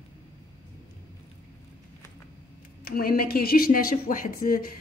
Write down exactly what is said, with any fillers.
المهم ما كيجيش ناشف واحد